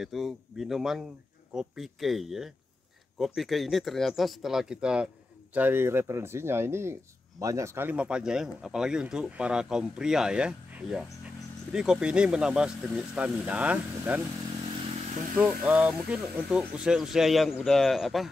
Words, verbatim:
Itu minuman kopi kei ya. Kopi kei ini ternyata setelah kita cari referensinya ini banyak sekali manfaatnya ya, apalagi untuk para kaum pria ya. Iya. Jadi kopi ini menambah stamina dan untuk uh, mungkin untuk usia-usia yang udah apa